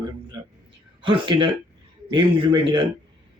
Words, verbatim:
Hak giden, benim gücüme giden